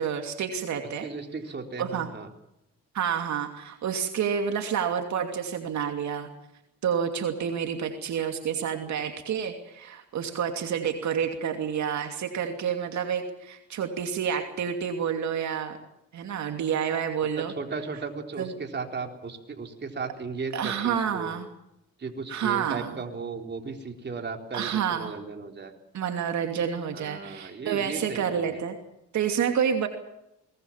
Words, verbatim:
Sticks रहते उसके जो हैं। स्टिक्स होते हैं, हाँ हाँ। हाँ हाँ हाँ, उसके मतलब फ्लावर पॉट जैसे बना लिया। तो छोटी मेरी बच्ची है, उसके साथ बैठ के उसको अच्छे से डेकोरेट कर लिया, ऐसे करके मतलब एक छोटी सी एक्टिविटी बोल लो या है ना डीआईवाई बोल मतलब लो। छोटा छोटा कुछ तो उसके साथ आप उसके उसके साथ इंगेज करके उसको, हाँ कि कुछ गेम टाइप का हो, हाँ वो भी सीखे और आपका भी कुछ हाँ, मनोरंजन हो जाए। मनोरंजन हो जाए। हाँ, ये तो ये वैसे सही कर रहेगा। लेते हैं। तो इसमें कोई